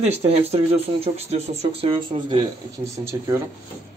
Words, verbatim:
İşte hamster videosunu çok istiyorsunuz, çok seviyorsunuz diye ikincisini çekiyorum.